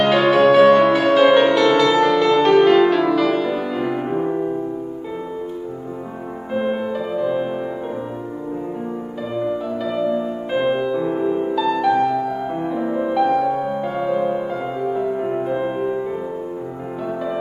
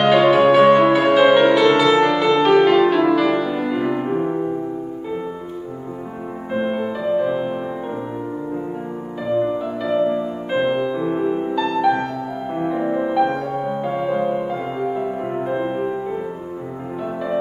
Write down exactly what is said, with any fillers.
(no speech)